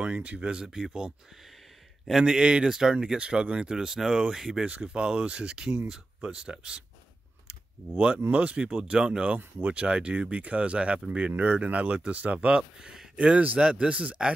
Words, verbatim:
going to visit people. And the aide is starting to get struggling through the snow. He basically follows his king's footsteps. What most people don't know, which I do because I happen to be a nerd and I looked this stuff up, is that this is actually